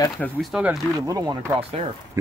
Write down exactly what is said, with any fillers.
because we still got to do the little one across there.